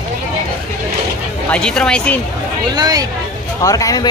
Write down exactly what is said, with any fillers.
अजित रोमाइसिन बोल ना भाई। और काय में